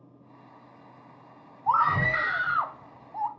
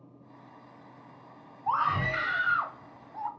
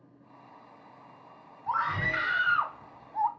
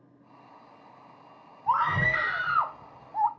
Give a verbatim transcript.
(no speech)